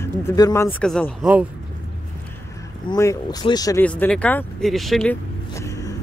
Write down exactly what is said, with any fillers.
Доберман сказал: «Ау». Мы услышали издалека и решили